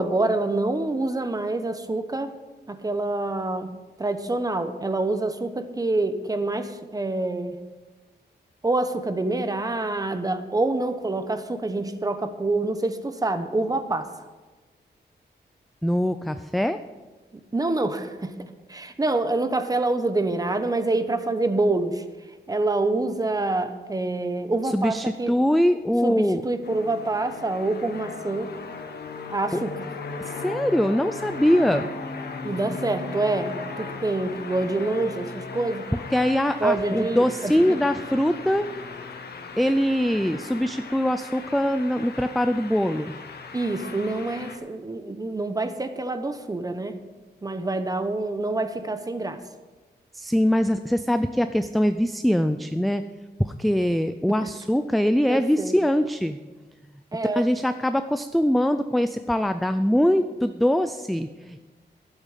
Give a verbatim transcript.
agora ela não usa mais açúcar, aquela tradicional. Ela usa açúcar que, que é mais... É, ou açúcar demerara, ou não coloca açúcar, a gente troca por, não sei se tu sabe, uva passa. No café? Não, não. Não, no café ela usa demerara, mas aí para fazer bolos, ela usa é, uva substitui passa. Que, o... Substitui por uva passa ou por maçã a açúcar. Sério? Não sabia. E dá certo, é. Tu que tem, que gosta de lanche, essas coisas. Porque aí a, a, o docinho da fruta, ele substitui o açúcar no, no preparo do bolo. Isso, não é, não vai ser aquela doçura, né? Mas vai dar um, não vai ficar sem graça. Sim, mas você sabe que a questão é viciante, né? Porque o açúcar, ele é viciante. Então é. A gente acaba acostumando com esse paladar muito doce.